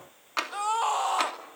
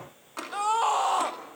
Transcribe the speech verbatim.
(no speech)